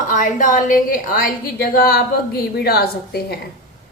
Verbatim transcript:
Oil डाल लेंगे। Oil की जगह आप घी भी डाल सकते हैं।